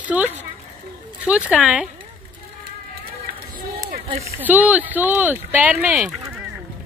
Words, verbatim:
Shoes shoes कहाँ है? Shoes shoes पैर में।